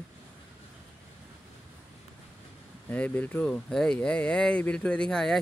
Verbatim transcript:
এই বিল্টু, এই এই এই বিল্টু এদিকে আয়।